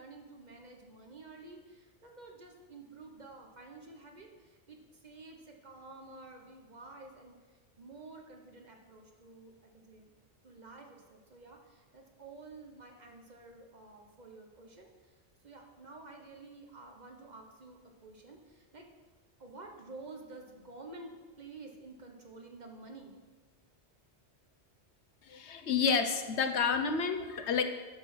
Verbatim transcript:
learning to manage money early does not just improve the financial habit, it shapes a calmer, wise and more confident approach to, I can say, to life itself. So yeah, that's all my answer uh, for your question. So yeah, now I really uh, want to ask you a question, like what roles does government plays in controlling the money? Yes, the government like